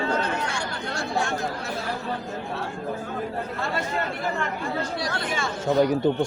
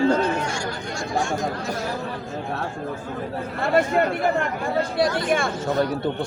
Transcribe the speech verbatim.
সবাই কিন্তু